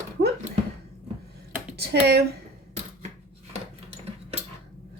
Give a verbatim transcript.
whoop, two,